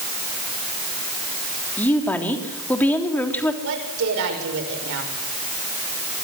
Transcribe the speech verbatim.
You, Bunny, will be in the room to... What did I do with it now?